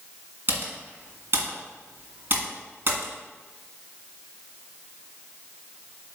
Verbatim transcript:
(no speech)